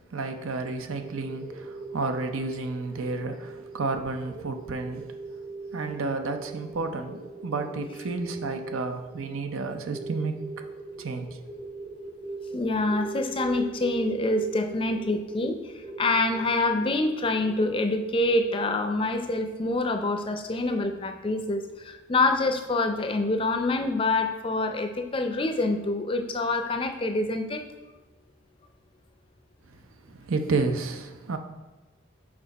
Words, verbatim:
like uh, recycling or reducing their carbon footprint, and uh, that's important. But it feels like uh, we need a systemic change. Yeah, systemic change is definitely key, and I have been trying to educate uh, myself more about sustainable practices, not just for the environment but for ethical reason too. It's all connected, isn't it? It is. Uh,